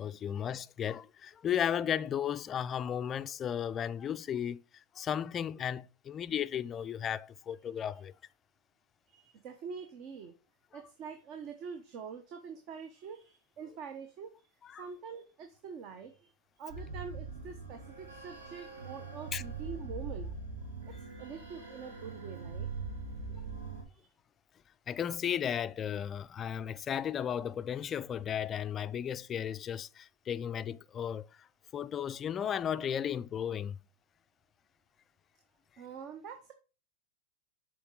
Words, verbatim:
Because you must get. Do you ever get those aha moments uh, when you see something and immediately know you have to photograph it? Definitely. It's like a little jolt of inspiration. Inspiration. Sometimes it's the light, other time it's the specific subject or a fleeting moment. It's addictive in a good way, right? I can see that uh, I am excited about the potential for that, and my biggest fear is just taking medic or photos, you know, and not really improving. Um, that's